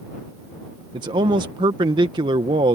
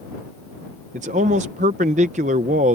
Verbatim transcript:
It's almost perpendicular walls